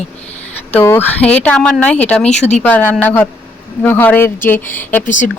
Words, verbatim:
তো এটা আমার নয়, এটা আমি সুদীপার রান্নাঘর ঘরের যে এপিসোড